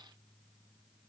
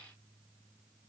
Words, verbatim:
(no speech)